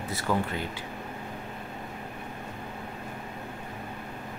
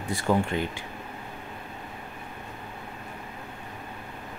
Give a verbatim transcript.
this concrete.